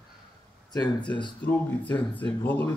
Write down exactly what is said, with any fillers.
Це, це струк, і це, це в голові.